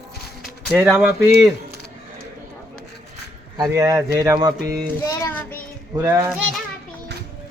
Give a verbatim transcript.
જય રામાપીર. આર્યા જય રામાપીર. જય રામાપીર. પૂરા જય રામાપીર.